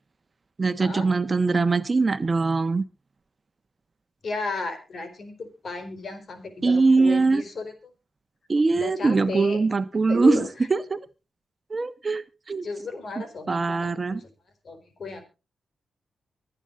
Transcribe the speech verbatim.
Nggak cocok Hah? nonton drama Cina dong. Ya, Dracing itu panjang sampai tiga puluh Iya. episode itu. Iya, udah capek. tiga puluh empat puluh. Justru malah suamiku, Parah. Justru malah suamiku yang